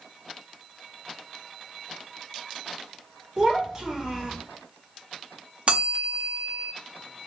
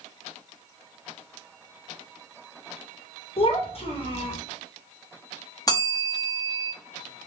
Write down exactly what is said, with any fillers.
Your turn.